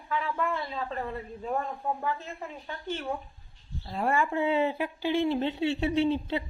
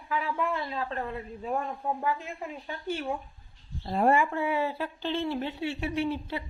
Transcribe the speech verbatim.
સાડા બાર આપણે ઓલી દવાનો પંપ બાકી હતો ને સાચી અને હવે આપણે ફેક્ટરીની બેટરી કદીની